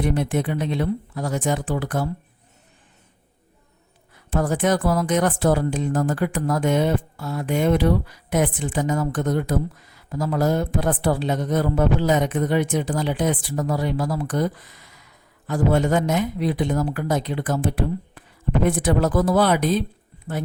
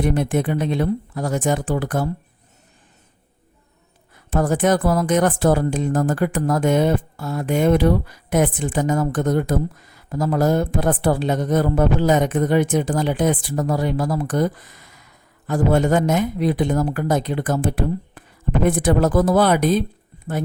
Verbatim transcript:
മെത്തിയൊക്കെ ഉണ്ടെങ്കിലും അതൊക്കെ ചേർത്ത് കൊടുക്കാം. അപ്പോൾ അതൊക്കെ ചേർക്കുമ്പോൾ നമുക്ക് ഈ റെസ്റ്റോറൻറ്റിൽ നിന്ന് കിട്ടുന്ന അതേ അതേ ഒരു ടേസ്റ്റിൽ തന്നെ നമുക്കിത് കിട്ടും. അപ്പോൾ നമ്മൾ ഇപ്പോൾ റെസ്റ്റോറൻറ്റിലൊക്കെ കയറുമ്പോൾ പിള്ളേരൊക്കെ ഇത് കഴിച്ചിട്ട് നല്ല ടേസ്റ്റ് ഉണ്ടെന്ന് പറയുമ്പോൾ നമുക്ക് അതുപോലെ തന്നെ വീട്ടിൽ നമുക്ക് ഉണ്ടാക്കിയെടുക്കാൻ പറ്റും. അപ്പോൾ വെജിറ്റബിളൊക്കെ ഒന്ന് വാടി